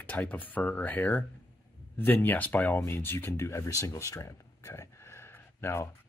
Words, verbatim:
type of fur or hair, then yes, by all means, you can do every single strand, okay? Now,